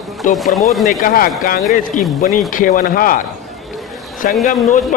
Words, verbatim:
तो प्रमोद ने कहा कांग्रेस की बनी खेवनहार। संगम नोच पर